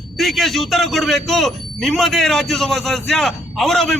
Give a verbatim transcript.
D K she ಉತ್ತರ ಕೊಡಬೇಕು. ನಿಮ್ಮದೇ ರಾಜ್ಯಸಭಾ ಸದಸ್ಯ ಅವರ